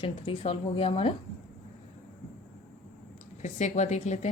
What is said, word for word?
Question three solve हो गया हमारा। फिर से एक बार देख लेते हैं।